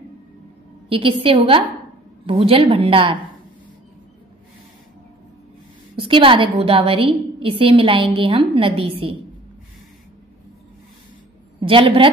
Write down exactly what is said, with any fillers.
ये किससे होगा? भूजल भंडार। उसके बाद है गोदावरी, इसे मिलाएंगे हम नदी से। जलभृत